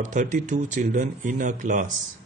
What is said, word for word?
thirty-two children in a class.